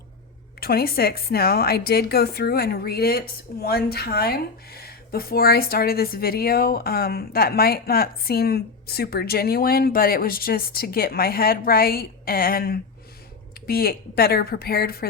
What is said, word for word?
twenty-six now. I did go through and read it one time before I started this video. Um, that might not seem super genuine, but it was just to get my head right and be better prepared for